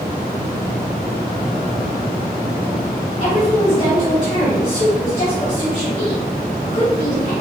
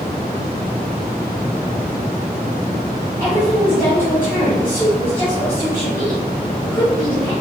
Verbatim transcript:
Everything was done to a turn. The soup was just what soup should be. Couldn't be depended.